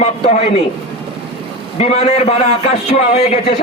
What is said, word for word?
সমাপ্ত হয়নি। বিমানের ভাড়া আকাশ ছোঁয়া হয়ে গেছে।